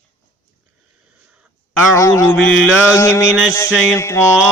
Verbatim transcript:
أعوذ بالله من الشيطان